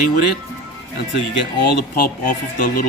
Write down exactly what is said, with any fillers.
with it until you get all the pulp off of the little